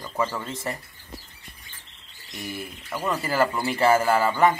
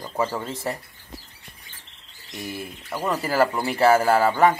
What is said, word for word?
los cuatro grises. Y algunos tienen la plumica de la ala blanca.